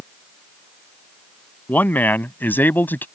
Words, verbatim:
One man is able to